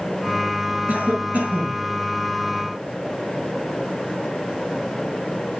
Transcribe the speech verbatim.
(no speech)